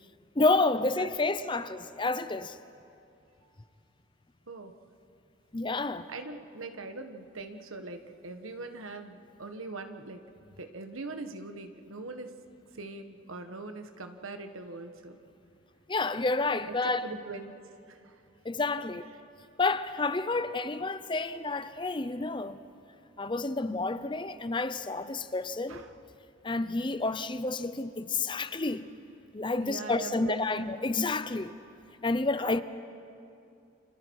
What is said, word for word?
No, they say face matches as it is. Oh, Yeah. I don't like. I don't think so. Like everyone have only one. Like the, everyone is unique. No one is same or no one is comparative. Also, Yeah, you're right. except for the But twins. exactly. But have you heard anyone saying that, hey, you know, I was in the mall today and I saw this person and he or she was looking exactly like this Yeah, I have person that I heard. know. Exactly. And even I